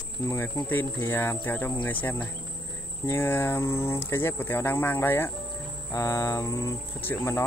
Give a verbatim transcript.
Mọi người không tin thì uh, Tèo cho mọi người xem này. Như um, cái dép của Tèo đang mang đây á, uh, thật sự mà nói